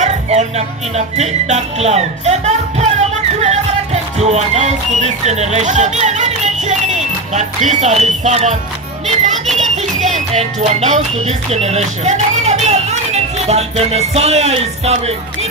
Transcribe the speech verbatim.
on a, in a thick dark cloud to announce to this generation that these are his servants, and to announce to this generation that the Messiah is coming.